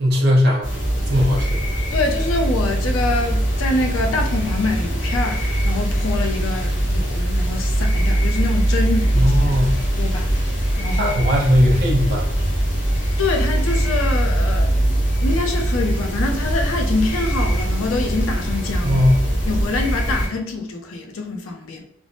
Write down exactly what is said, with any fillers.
你吃了啥？这么好吃？对，就是我这个在那个大统华买了鱼片儿，然后泼了一个油，然后撒一点，就是那种真鱼，哦，对吧？大统华什么鱼？黑鱼吧？对，它就是呃，应该是黑鱼吧，反正它是它已经片好了，然后都已经打上浆了。哦，你回来你把它打开煮就可以了，就很方便。